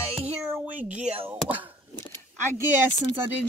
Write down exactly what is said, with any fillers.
Here we go. I guess since I didn't